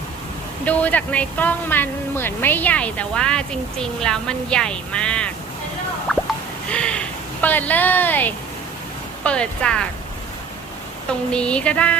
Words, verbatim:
ดูจากในกล้องมันเหมือนไม่ใหญ่แต่ว่าจริงๆแล้วมันใหญ่มากเปิดเลยเปิดจากตรงนี้ก็ได้